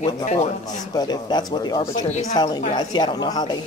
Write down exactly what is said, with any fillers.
reports, but if that's what the arbitrator is telling you, I see, I don't know how they